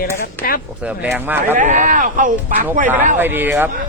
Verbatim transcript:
นะครับจับเสิร์ฟแรงมากครับดูครับเข้าปากไว้ไปแล้วไปดีครับ